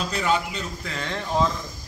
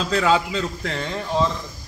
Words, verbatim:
यहाँ पे रात में रुकते हैं और